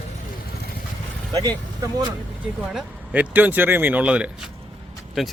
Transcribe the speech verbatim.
ഏറ്റവും ചെറിയ മീൻ ഉള്ളതിൽ